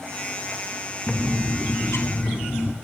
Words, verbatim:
(no speech)